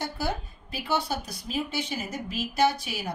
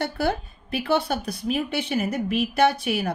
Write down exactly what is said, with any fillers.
occurred because of this mutation in the beta chain of